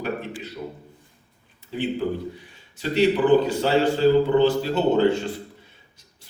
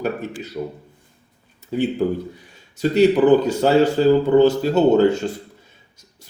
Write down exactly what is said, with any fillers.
і пішов. Відповідь. Святий пророк Ісая в своєму пророцтві говорить, що